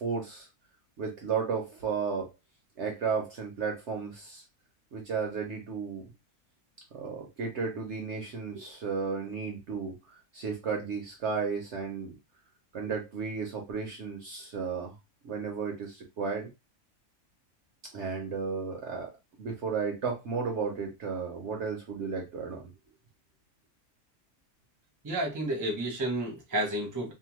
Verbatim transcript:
ports with lot of uh, aircrafts and platforms which are ready to uh, cater to the nation's uh, need to safeguard the skies and conduct various operations uh, whenever it is required. And uh, uh, before I talk more about it, uh, what else would you like to add on? Yeah, I think the aviation has improved